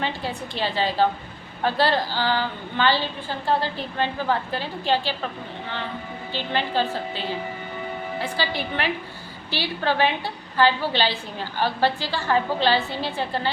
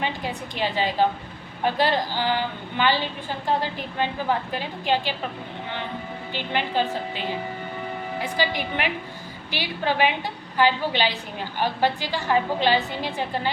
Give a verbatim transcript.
Treatment कैसे किया जाएगा। अगर माल न्यूट्रिशन का अगर ट्रीटमेंट पे बात करें तो क्या क्या ट्रीटमेंट कर सकते हैं। इसका ट्रीटमेंट टीट प्रिवेंट हाइपोग्लाइसीमिया। अब बच्चे का हाइपोग्लाइसीमिया चेक करना है